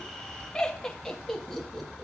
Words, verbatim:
(no speech)